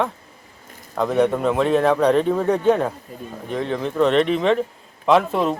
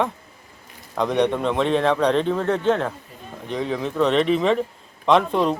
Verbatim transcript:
આ બધા તમને મળી અને આપણા રેડીમેડ જ છે ને જોઈ લો મિત્રો રેડીમેડ પાંચસો રૂપિયા